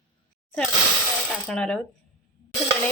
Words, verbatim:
टाकणार आहोत.